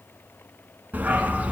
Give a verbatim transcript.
(no speech)